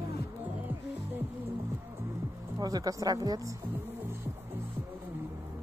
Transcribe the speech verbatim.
Возле костра греться.